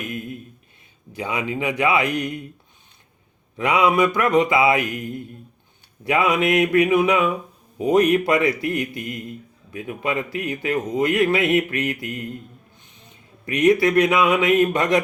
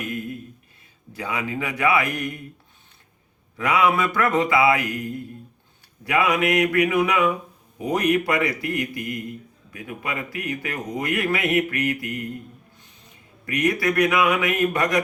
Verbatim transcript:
जान न जाई राम प्रभुताई। जाने बिनु न होई परतीति बिनु परतीत होई नहीं प्रीति। प्रीत बिना नहीं भगत